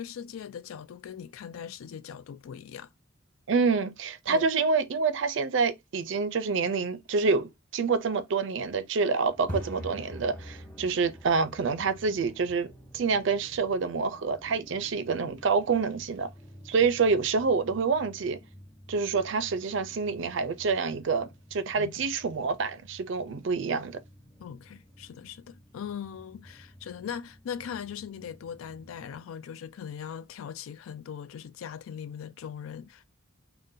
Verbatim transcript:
世界的角度跟你看待世界角度不一样。嗯，他就对。是因为因为他现在已经就是年龄就是有经过这么多年的治疗，包括这么多年的就是，呃，可能他自己就是尽量跟社会的磨合，他已经是一个那种高功能性的。所以说有时候我都会忘记，就是说他实际上心里面还有这样一个就是他的基础模板是跟我们不一样的。OK，是的，是的，嗯，是的，那那看来就是你得多担待，然后就是可能要挑起很多就是家庭里面的重任，